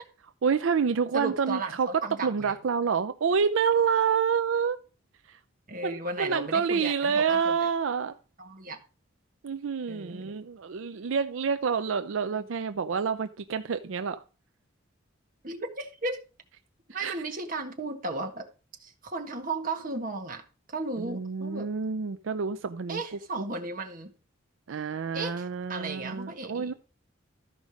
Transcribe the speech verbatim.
อุ้ยทำอย่างนี้ทุกสวันจนรุปตอนหลังเขาเขาก็ตกหลุมกำกับไงรักเราเหรออุ้ยน่ารักเออมันวันไหนเราไม่มันหนังเกาหลีได้คุยกันเลยอ่เขาก็จะแบบะต้องเรียกอือหืเออ อเรียกเรียกเราเราเราเราไงบอกว่าเรามากิ๊กกันเถอะอย่างเงี้ยเหรอไม่มันไม่ใช่การพูดแต่ว่าแบบคนทั้งห้องก็คือมองอ่ะก็รู้อืว่าแบบมก็รู้ว่าสองคนนี้เอ๊ะกุ๊กกิ๊กสองคนนี้มันอ่เอ๊ะาอะไรอย่างเงี้ยเขาก็เอ๊ะโอ้ยเอ๊ะ